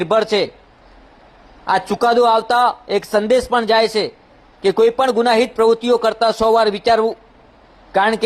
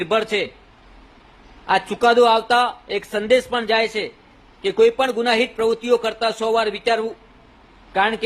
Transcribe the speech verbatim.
નિર્ભર છે. આ ચુકાદો આવતા એક સંદેશ પણ જાય છે કે કોઈ પણ ગુનાહિત પ્રવૃત્તિઓ કરતા સો વાર વિચારવું, કારણ કે